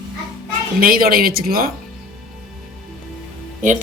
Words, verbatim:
நெய் தடவி வச்சுக்கோங்க.